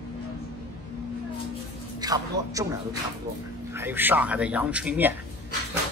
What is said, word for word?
差不多，重量都差不多。还有上海的阳春面，